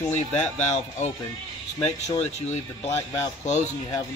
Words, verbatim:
leave that valve open. Just make sure that you leave the black valve closed and you have